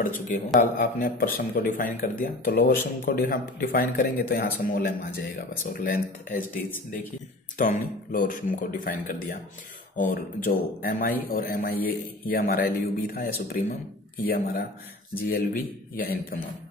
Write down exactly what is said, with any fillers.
पढ़ चुके हो। आपने अपर सम को डिफाइन कर दिया तो लोअर सम को डिफाइन करेंगे तो यहाँ स्मॉल एम आ जाएगा बस, और लेंथ एच डी। देखिए तो हमने लोअर सम को डिफाइन कर दिया, और जो एम आई और एम आई ये ये हमारा एल यू बी था या सुप्रीमम, ये हमारा जी एल बी या इन्फिमम।